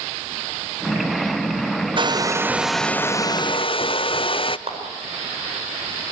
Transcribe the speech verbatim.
(no speech)